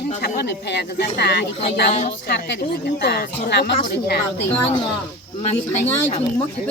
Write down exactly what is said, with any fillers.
사번에 패가 자자 이거 나무 살까지 selama berikan. Makanya cuma